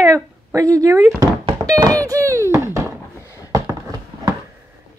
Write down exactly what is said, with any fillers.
What are you doing?